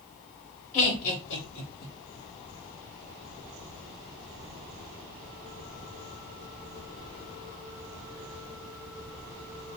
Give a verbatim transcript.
(no speech)